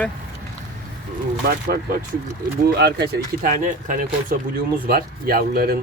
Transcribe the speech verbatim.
Bak bak bak şu bu arkadaşlar iki tane Cane Corso Blue'umuz var. Yavruların